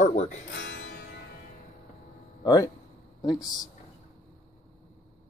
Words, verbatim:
artwork. All right, thanks.